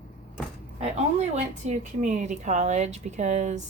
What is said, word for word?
I only went to community college because